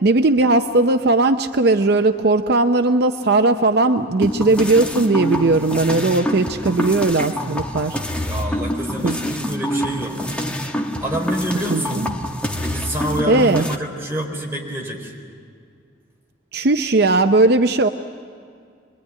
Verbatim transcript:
Ne bileyim bir hastalığı falan çıkıverir. Öyle korku anlarında Sara falan geçirebiliyorsun diye biliyorum ben. Öyle ortaya çıkabiliyor öyle hastalıklar. Ya Allah göstermesin, öyle bir şey yok. Adam ne diyor biliyor musun? Sana uyarım, ee? yapacak bir şey yok, bizi bekleyecek. Çüş ya, böyle bir şey